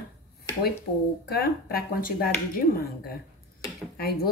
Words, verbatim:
foi pouca pra quantidade de manga. Aí,